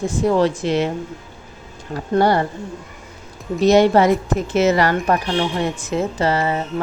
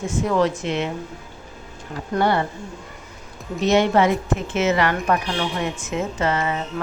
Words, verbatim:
এসে ওই যে আপনার বিআই বাড়ির থেকে রান পাঠানো হয়েছে তা